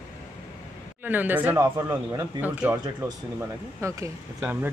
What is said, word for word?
లోనే ఉందా sir? Offer లో ఉంది మేడం, ప్యూర్ జార్జెట్ లో వస్తుంది మనకి. ఓకే. ఫ్లామ్లెట్